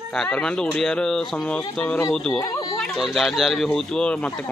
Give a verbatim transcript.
काकर मान तो ओडिया समस्त होतुव तो जार जार भी होतुव मत